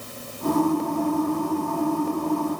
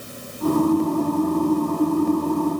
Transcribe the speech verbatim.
(no speech)